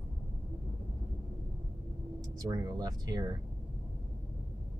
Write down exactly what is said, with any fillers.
So we're gonna go left here.